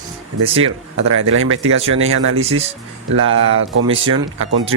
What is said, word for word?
Es decir, a través de las investigaciones y análisis, la comisión ha contribuido